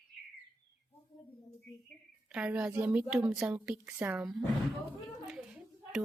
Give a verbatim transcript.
আৰু আজি আমি টুমজাং পিক যাম।